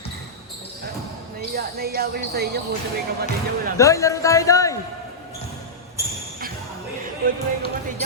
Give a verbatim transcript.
Naiya, naiya ko yung sa inyo, buto may kapatid niyo. Doy, laro tayo, Doy! Buto may kapatid niyo.